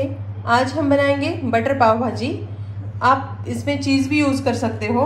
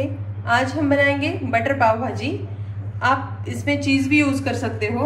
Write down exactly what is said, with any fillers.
आज हम बनाएंगे बटर पाव भाजी। आप इसमें चीज़ भी यूज़ कर सकते हो।